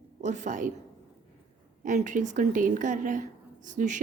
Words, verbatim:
और five. Entries contain कर रहा है। सोल्यूशन